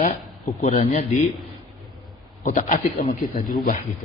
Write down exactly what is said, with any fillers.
ukurannya di otak-atik sama kita, dirubah gitu.